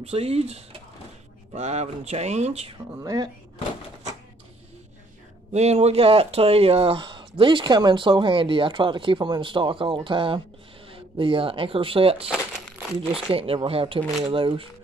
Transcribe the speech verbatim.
seeds, five and change on that. Then we got a, uh, these come in so handy. I try to keep them in stock all the time. The uh, anchor sets, you just can't never have too many of those.